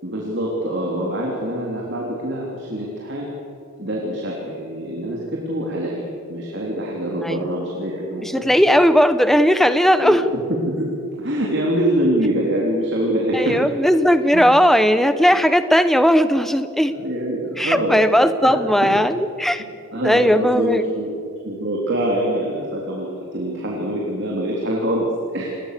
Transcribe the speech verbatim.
بالضبط آه، وأبقى عارف إن أنا أنا بعد كده هاخُش الامتحان ده بشغف، يعني اللي أنا ذاكرته هالاقيه، مش هالاقي بقى حاجة أيوه. برّه، مش هالاقي حاجة مش هتلاقيه أوي برضه، يعني خلّينا نقول يعني بنسبة كبيرة يعني مش هاقول أيوه بنسبة كبيرة آه، يعني هتلاقي حاجات تانية برضه عشان إيه، يعني ما آه، يبقاش صدمة يعني. أنا أيوه أصلًا فاهماك. مش مش متوقعها يعني، أنا ساعة أمّا دخلت الامتحان الأمريكان ده ما لقيتش حاجة خالص.